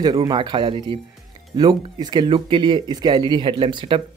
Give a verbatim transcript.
ज़रूर मार खा जाती थी। लोग इसके लुक के लिए इसके एलईडी हेडलैम्प सेटअप